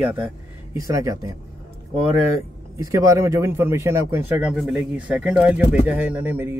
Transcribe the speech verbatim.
आता है, इस तरह के आते हैं। और इसके बारे में जो भी इन्फॉर्मेशन आपको इंस्टाग्राम पे मिलेगी। सेकंड ऑयल जो भेजा है इन्होंने मेरी